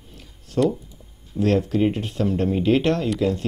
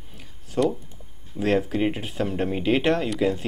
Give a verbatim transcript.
So we have created some dummy data. You can see